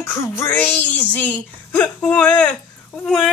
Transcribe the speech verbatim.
crazy. Where? Where?